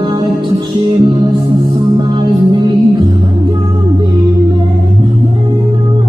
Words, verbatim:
(no speech)